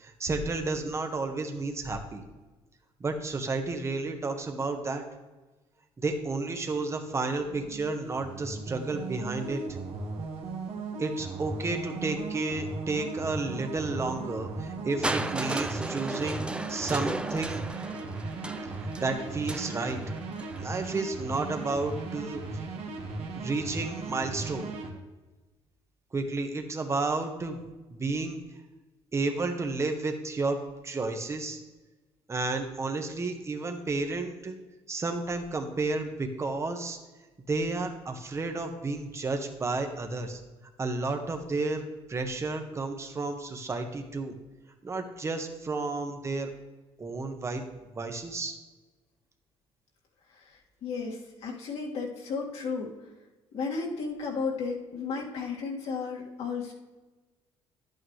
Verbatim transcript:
Settled does not always means happy, but society rarely talks about that. They only shows the final picture, not the struggle behind it. It's okay to take a, take a little longer if it means choosing something that feels right. Life is not about to reaching milestone quickly. It's about being able to live with your choices. And honestly, even parent sometimes compare because they are afraid of being judged by others. A lot of their pressure comes from society too, not just from their own vi- vices. Yes, actually, that's so true. When I think about it, my parents are also